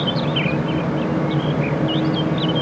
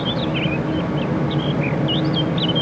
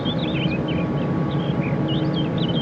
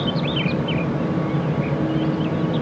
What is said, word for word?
(no speech)